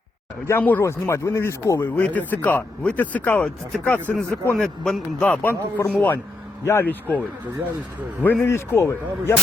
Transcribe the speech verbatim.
Я можу вас знімати, ви не військовий, ви ТЦК. Ви ТЦК, ТЦК це незаконне бан... да, бандформування. Я військовий. Ви не військовий. Я